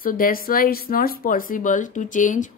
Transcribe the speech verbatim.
So that's why it's not possible to change